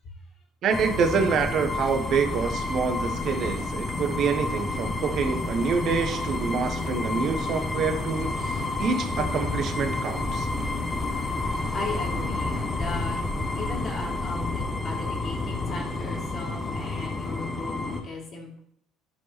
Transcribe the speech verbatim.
And it doesn't matter how big or small the skill is. It could be anything from cooking a new dish to mastering a new software tool. Each accomplishment counts. I agree. The even the um, um, the, uh, dedicating time to yourself and your growth is im-